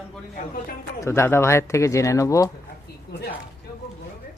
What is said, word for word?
তো দাদা ভাইয়ের থেকে জেনে নেবো